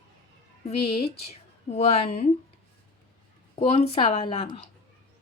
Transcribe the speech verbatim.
Which one, कौन सा वाला.